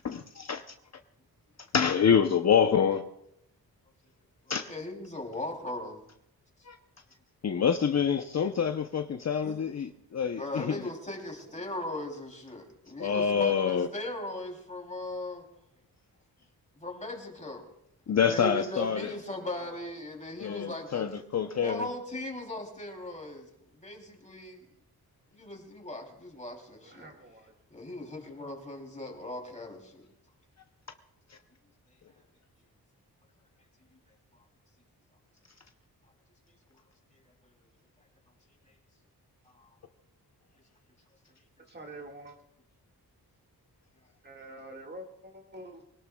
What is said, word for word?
It was a walk-on. Yeah, he was a walk-on. He must have been some type of fucking talented. He, like, uh, that nigga was taking steroids and shit. He was uh, taking steroids from uh, from Mexico. That's and how it started. Meeting somebody, and then he yeah, was like, turned to cocaine. The whole team was on steroids. Basically, you listen, you watch, just watch that shit. You know, he was hooking motherfuckers up with all kind of shit. That's how they want. Uh, they roll.